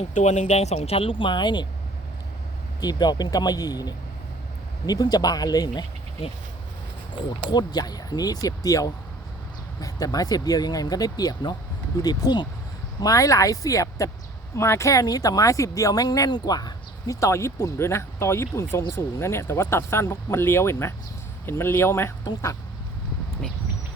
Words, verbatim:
ตัวหนึ่งแดงสองชั้นลูกไม้นี่จีบดอกเป็นกำมะหยี่นี่นี่เพิ่งจะบานเลยเห็นไหมนี่โคตรโคตรใหญ่อันนี้เสียบเดียวแต่ไม้เสียบเดียวยังไงมันก็ได้เปรียบเนาะดูดิพุ่มไม้หลายเสียบแต่มาแค่นี้แต่ไม้สิบเดียวแม่งแน่นกว่านี่ต่อญี่ปุ่นด้วยนะต่อญี่ปุ่นทรงสูงนะเนี่ยแต่ว่าตัดสั้นเพราะมันเลี้ยวเห็นไหมเห็นมันเลี้ยวไหมต้องตัดนี่